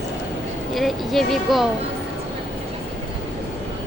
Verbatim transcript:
Here we go.